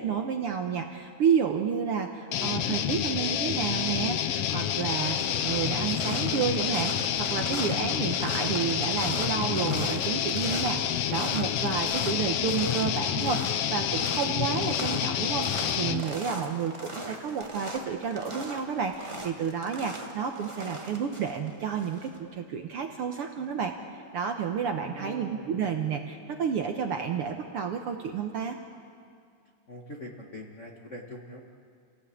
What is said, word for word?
Nói với nhau nha, ví dụ như là ờ, thời tiết hôm nay thế nào nè, hoặc là người đã ăn sáng chưa chẳng hạn, hoặc là cái dự án hiện tại thì đã làm tới đâu rồi và tiến triển như thế nào. Đó, một vài cái chủ đề chung cơ bản thôi và cũng không quá là quan trọng đúng không? Thì mình nghĩ là mọi người cũng sẽ có một vài cái sự trao đổi với nhau các bạn. Thì từ đó nha, nó cũng sẽ là cái bước đệm cho những cái cuộc trò chuyện khác sâu sắc hơn đó bạn. Đó, thì không biết là bạn thấy những chủ đề này nè, nó có dễ cho bạn để bắt đầu cái câu chuyện không ta? Ồ, cái việc mà tìm ra chủ đề chung đó